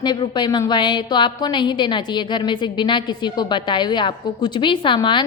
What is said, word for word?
आपने रुपए मंगवाए हैं तो आपको नहीं देना चाहिए। घर में से बिना किसी को बताए हुए आपको कुछ भी सामान